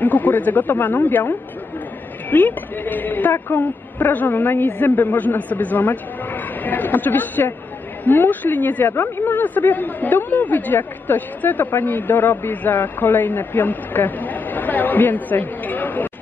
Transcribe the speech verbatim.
Kukurydzę gotowaną, białą i taką prażoną, na niej zęby można sobie złamać. Oczywiście muszli nie zjadłam i można sobie domówić, jak ktoś chce, to pani dorobi za kolejne piątkę więcej.